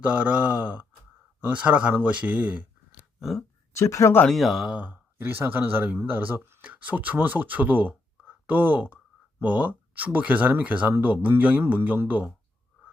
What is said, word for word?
따라 어, 살아가는 것이 어? 제일 필요한 거 아니냐 이렇게 생각하는 사람입니다. 그래서 속초면 속초도 또 뭐 충북 괴산이면 괴산도 문경이면 문경도